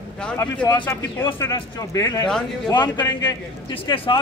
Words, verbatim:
अभी फवाद साहब की पोस्ट अरेस्ट जो बेल है वो हम करेंगे। इसके साथ